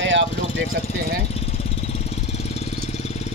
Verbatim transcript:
आप लोग देख सकते हैं।